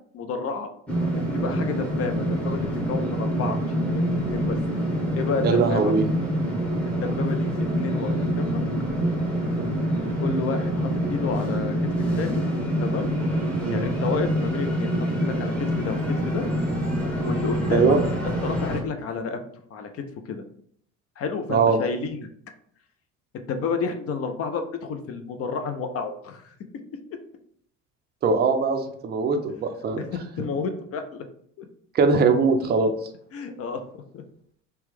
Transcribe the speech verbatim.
مدرعه يبقى حاجه دبابه، الدبابه دي بتتكون من اربعه مش اثنين بس. ايه بقى الدبابه؟ الدبابه دي اثنين واحد تمام، كل واحد حاطط ايده على كتف الثاني تمام، يعني انت واقف ما بين اثنين حاطط ايدك على كتف ده وكتف ده، واللي قدام ايوه انت رافع رجلك على رقبته على كتفه كده حلو، فانت شايلينك. الدبابه دي احنا الاربعه بقى بندخل في المدرعه نوقعه توقعه بقى قصدك تموته بقى فاهم؟ تموته فعلا كان هيموت خلاص اه